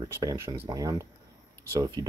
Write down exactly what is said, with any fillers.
expansions land. So if you